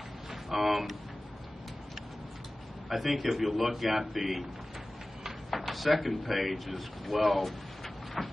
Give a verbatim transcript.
Um, I think if you look at the second page as well,